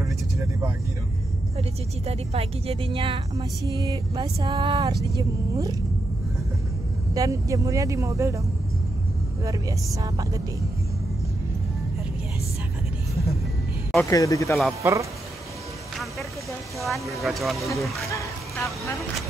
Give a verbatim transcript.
Udah dicuci tadi pagi dong. Udah dicuci tadi pagi jadinya masih basah, harus dijemur. Dan jemurnya di mobil dong. Luar biasa Pak Gede. Luar biasa Pak Gede. Oke, jadi kita lapar. Hampir kegacauan. Kegacauan dulu. Lapar.